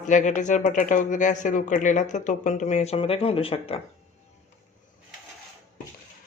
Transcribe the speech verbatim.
आपल्याकडे जर बटाटा वगैरे असेल उकडलेला तर तो पण तुम्ही याच्यामध्ये घालू शकता.